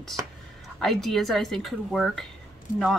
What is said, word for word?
ideas that I think could work, not